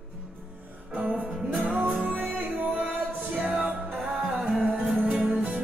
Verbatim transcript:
of knowing what your eyes